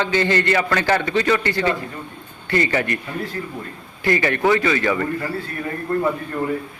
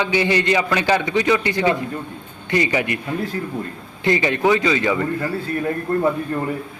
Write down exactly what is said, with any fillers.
ਅੱਗੇ ਇਹ ਜੀ ਆਪਣੇ ਘਰ ਦੀ ਕੋਈ ਝੋਟੀ ਸੀ? ਠੀਕ ਹੈ ਜੀ, ਠੰਡੀ ਸੀਲ ਪੂਰੀ। ਠੀਕ ਹੈ ਜੀ, ਕੋਈ ਚੋਈ ਜਾਵੇ, ਠੰਡੀ ਸੀਲ ਹੈ, ਕੋਈ ਮਰਜ਼ੀ ਚੋਲੇ।